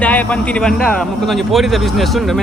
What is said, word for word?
Saya panti di Banda, mungkin tunjuk pori tapi bisnis Sunda.